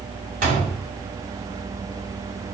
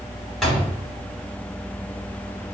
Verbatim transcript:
(no speech)